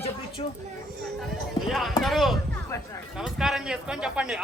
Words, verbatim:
చూపించు. అందరూ నమస్కారం చేసుకొని చెప్పండి.